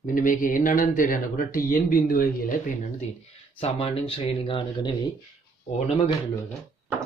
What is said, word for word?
මෙන්න මේකේ n අනන්තයට යනකොට tn බිඳුවයි කියලා පෙන්වන්න තියෙන්නේ. සාමාන්‍යයෙන් ශ්‍රේණි ගානක නෙවෙයි ඕනම ගැටලුවක